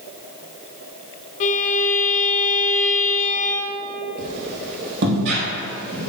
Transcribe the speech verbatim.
(no speech)